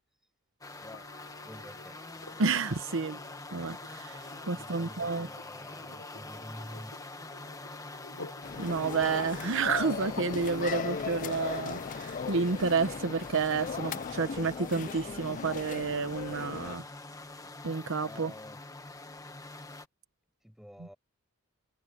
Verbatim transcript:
Sì, insomma, questo è un po' no, beh, è una cosa che devi avere proprio il l'interesse perché sono cioè ci metti tantissimo a fare un un capo. Tipo